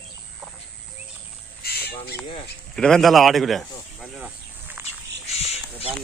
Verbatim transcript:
Kita bentar lah, adik udah.